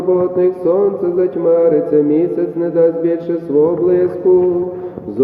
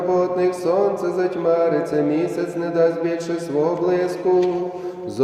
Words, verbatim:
Погодних сонце затьмариться, місяць не дасть більше свого блиску.